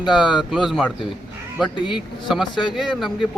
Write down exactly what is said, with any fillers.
Close ಮಾಡ್ತೀವಿ. But ಈ ಸಮಸ್ಯೆಗೆ ನಮಗೆ